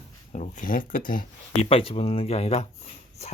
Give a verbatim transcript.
이렇게 끝에 이빨 집어넣는 게 아니라